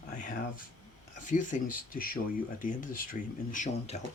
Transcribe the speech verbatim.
I have a few things to show you at the end of the stream in the show and tell.